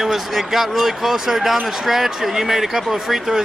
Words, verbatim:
It was. It got really close there down the stretch. You made a couple of free throws